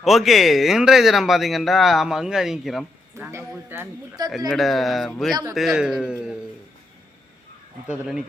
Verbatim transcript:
Okay, இன்றைய தினம் பார்த்தீங்கன்னா ஆமாம் அங்கே நிற்கிறோம். எங்களோட வீட்டு முத்தத்தில் நிற்கிறோம்.